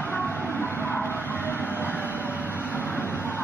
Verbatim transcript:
(no speech)